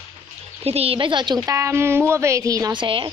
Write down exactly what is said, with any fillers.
Thì thì bây giờ chúng ta mua về thì nó sẽ